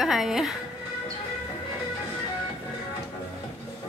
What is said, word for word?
hay